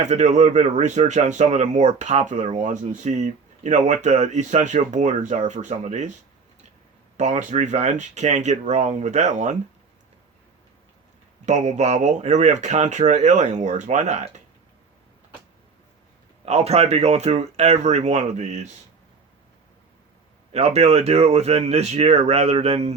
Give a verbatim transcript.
have to do a little bit of research on some of the more popular ones and see, you know, what the essential borders are for some of these. Bonk's Revenge, can't get wrong with that one. Bubble Bobble. Here we have Contra Alien Wars. Why not? I'll probably be going through every one of these. And I'll be able to do it within this year rather than